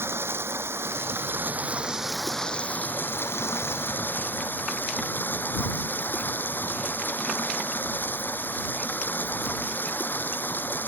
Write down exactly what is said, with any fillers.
(no speech)